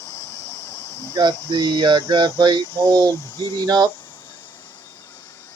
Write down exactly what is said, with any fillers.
Got the uh, graphite mold heating up.